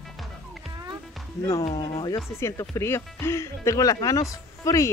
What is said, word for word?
No, yo sí siento frío. Tengo las manos frías.